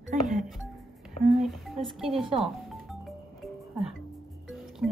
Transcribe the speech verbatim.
はいはいはい、これ好きでしょ。ほら。